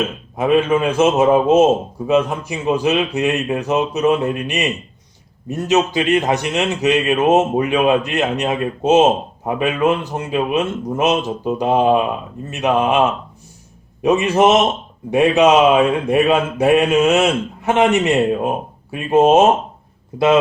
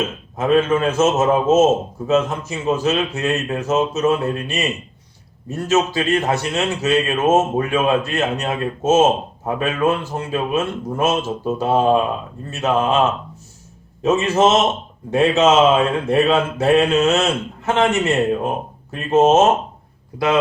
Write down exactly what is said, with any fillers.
바벨론에서 벌하고 그가 삼킨 것을 그의 입에서 끌어내리니 민족들이 다시는 그에게로 몰려가지 아니하겠고 바벨론 성벽은 무너졌도다 입니다. 여기서 내가, 내가, 내는 하나님이에요. 그리고 그 다음